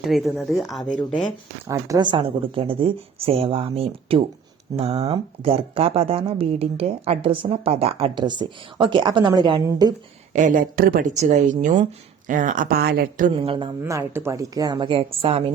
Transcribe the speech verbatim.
Letter എഴുതുന്നത് അവരുടെ അഡ്രസ്സാണ് കൊടുക്കേണ്ടത്. സേവാമി ടു നാം ഗർക്ക പദാണ് വീടിൻ്റെ അഡ്രസ്സിന് പദ അഡ്രസ്സ്. ഓക്കെ, അപ്പം നമ്മൾ രണ്ട് ലെറ്റർ പഠിച്ചു കഴിഞ്ഞു. അപ്പം ആ ലെറ്റർ നിങ്ങൾ നന്നായിട്ട് പഠിക്കുക. നമുക്ക് എക്സാമിന്